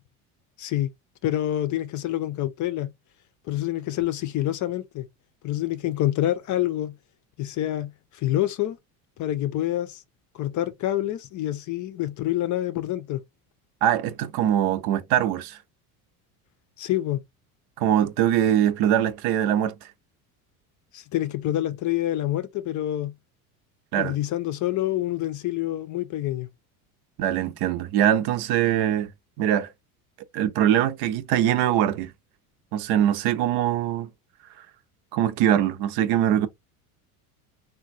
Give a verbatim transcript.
Sí, pero tienes que hacerlo con cautela. Por eso tienes que hacerlo sigilosamente. Por eso tienes que encontrar algo que sea filoso para que puedas cortar cables y así destruir la nave por dentro. Ah, esto es como, como Star Wars. Sí, pues, Como tengo que explotar la estrella de la muerte. sí tienes que explotar la estrella de la muerte, pero Claro, utilizando solo un utensilio muy pequeño. dale, entiendo. Ya entonces, mira, el problema es que aquí está lleno de guardias. Entonces no sé cómo, cómo esquivarlo. No sé qué me recomiendas.